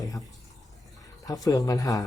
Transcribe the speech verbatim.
ครับถ้าเฟืองมันหา